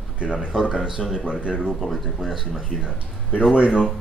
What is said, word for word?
que la mejor canción de cualquier grupo que te puedas imaginar. Pero bueno,